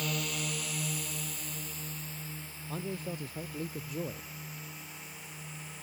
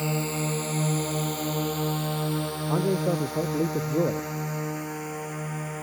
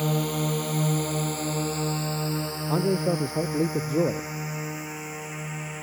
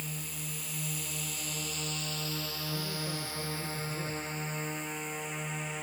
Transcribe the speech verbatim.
Andre himself has helped lead the druid.